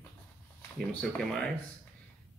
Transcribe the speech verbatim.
e não sei o que mais.